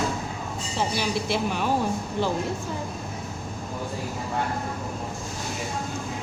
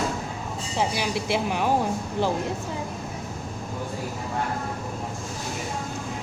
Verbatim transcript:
Tại nhằm bị tè máu rồi, lỗi sao?